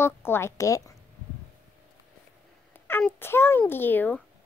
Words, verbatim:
look like it. I'm telling you.